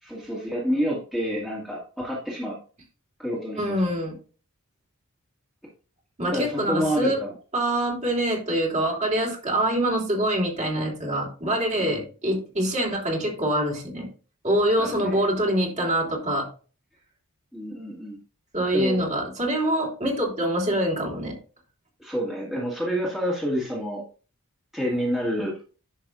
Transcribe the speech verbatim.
そうそうそう、や見ようってなんか分かってしまう。来ることのう人たちは。ん。まあだから結構なんかスそこもあるかーも。パープレイというか分かりやすく、ああ、今のすごいみたいなやつが、バレーい一試合の中に結構あるしね。おおよ、あるそのボールね。取りに行ったなとか、うんうんうん。そういうのでも、が、それも見とって面白いんかもね。そうね。でもそれがさ、正直その、点になる